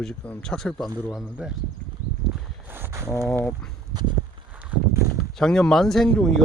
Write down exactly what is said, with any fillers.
지금 착색도 안 들어왔는데 어 작년 만생종 이거